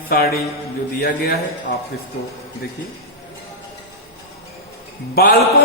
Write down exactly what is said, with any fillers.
साड़ी जो दिया गया है आप इसको देखिए। बालकों